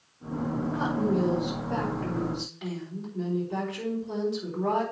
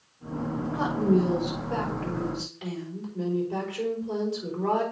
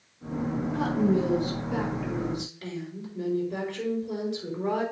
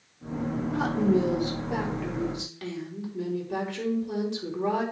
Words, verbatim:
Cotton mills, factories, and manufacturing plants would rot